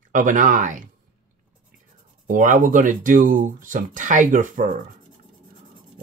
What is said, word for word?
of an eye. Or I was going to do some tiger fur.